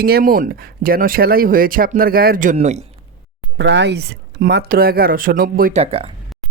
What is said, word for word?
এমন যেন সেলাই হয়েছে আপনার গায়ের জন্যই। প্রাইস মাত্র এগারোশো নব্বই টাকা।